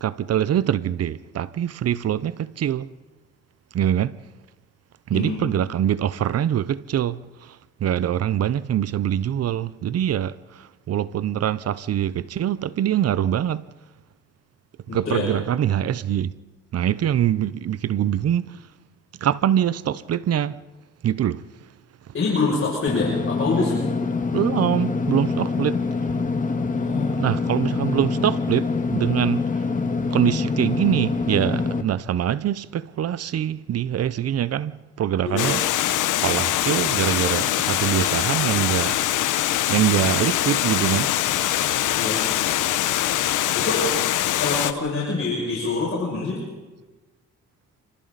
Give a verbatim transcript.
kapitalisasi tergede, tapi free float-nya kecil, gitu kan? Jadi hmm. pergerakan bid over-nya juga kecil, nggak ada orang banyak yang bisa beli jual. Jadi ya walaupun transaksi dia kecil, tapi dia ngaruh banget ke pergerakan I H S G. Nah itu yang bikin gue bingung, kapan dia stock split-nya, gitu loh. Ini belum stock split ya? Apa udah sih? Belum, belum stock split. Nah kalau misalkan belum stock split dengan kondisi kayak gini, ya nah sama aja spekulasi di I H S G-nya kan, pergerakannya kalah kecil gara-gara satu dua saham yang enggak yang enggak liquid gitu kan. Ya. Itu kalau stock splitnya itu disuruh apa bener sih?